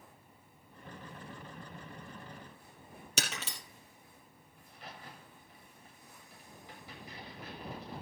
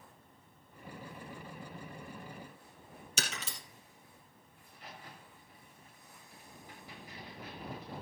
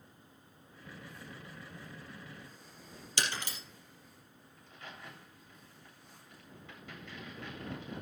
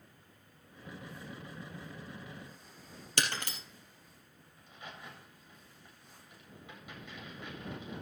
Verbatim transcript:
(no speech)